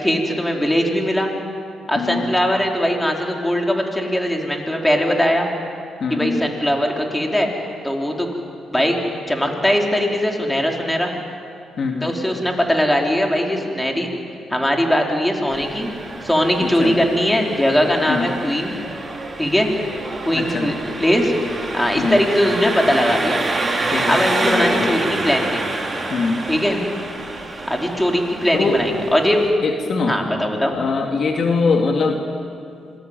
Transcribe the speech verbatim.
खेत से तुम्हें विलेज भी मिला। अब सनफ्लावर है तो भाई वहां से तो गोल्ड का पता चल गया था, जैसे मैंने तुम्हें पहले बताया कि भाई सनफ्लावर का खेत है तो वो तो भाई चमकता है इस तरीके से सुनहरा सुनहरा, तो उससे उसने पता लगा लिया भाई ये सुनहरी हमारी बात हुई है सोने की, सोने की चोरी करनी है। जगह का नाम है क्वीन, ठीक है, क्वीन प्लेस। हाँ, इस तरीके से उसने पता लगा लिया। अब इनको बनानी चोरी की प्लानिंग, ठीक है। अब ये चोरी की प्लानिंग बनाएंगे और ये एक सुनो। हाँ बताओ बताओ। आ, ये जो मतलब